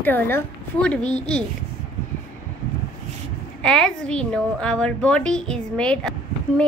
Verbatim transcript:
the food we eat. As we know, our body is made, made